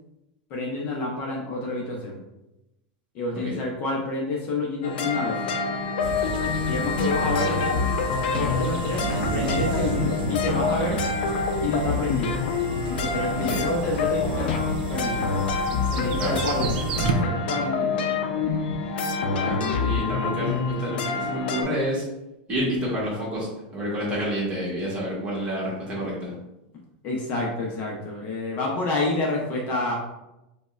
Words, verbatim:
prende una lámpara en otra habitación. Y vos tenés que saber cuál prende solo yendo por una vez. Digamos que vas a ver, prende y te vas a ver y no está prendido. Entonces, primero te prende y te vas a ver. Y la única respuesta de lo que se me ocurre es ir y tocar los focos a ver cuál está caliente y a saber cuál es la respuesta correcta. Exacto, exacto. Eh, va por ahí la respuesta